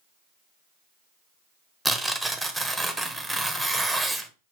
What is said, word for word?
(no speech)